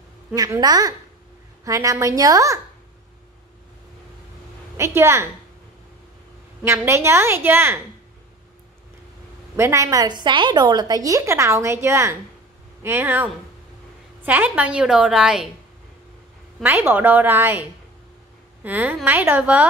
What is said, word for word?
Ngậm đó. Hồi nào mà nhớ. Biết chưa? Ngậm để nhớ nghe chưa? Bữa nay mà xé đồ là ta giết cái đầu nghe chưa? Nghe không? Xé hết bao nhiêu đồ rồi? Mấy bộ đồ rồi? Hả? Mấy đôi vớ?